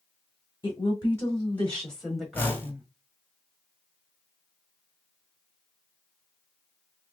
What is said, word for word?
It will be delicious in the garden.